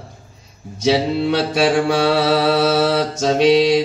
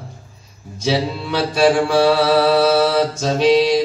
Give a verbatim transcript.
जन्म कर्माच मे